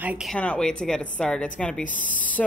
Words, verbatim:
I cannot wait to get it started. It's gonna be so